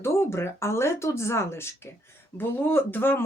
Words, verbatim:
Добре, але тут залишки. Було два